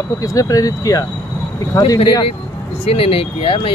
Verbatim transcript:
आपको किसने प्रेरित किया कि खादी इंडिया? किसी ने नहीं किया। मैं